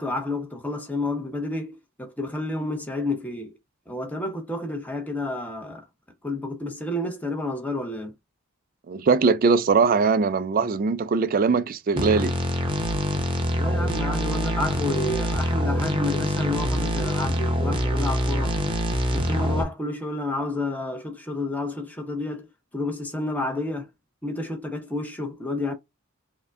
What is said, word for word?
كنت عارف ان انا كنت بخلص يا اما واجبي بدري، يا كنت بخلي امي تساعدني فيه. هو تقريبا كنت واخد الحياه كده، كنت كنت بستغل الناس تقريبا وانا صغير ولا ايه؟ شكلك كده الصراحة، يعني أنا ملاحظ إن أنت كل كلامك استغلالي. لا يا عم عادي، والله عادي. واحلى حاجه في المدرسه اللي هو خالص الالعاب، يعني الواحد يلعب كوره. كان في مره واحد كل شويه يقول لي انا عاوز اشوط الشوطه دي، عاوز اشوط الشوطه ديت. قلت له بس استنى بعديه، جيت اشوطه جت في وشه الواد يعني.